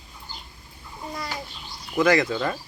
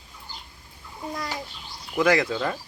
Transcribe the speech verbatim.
কোথায় গেছে ওরা?